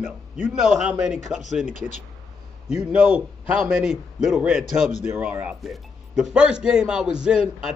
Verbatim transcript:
know. You know how many cups are in the kitchen. You know how many little red tubs there are out there. The first game I was in, I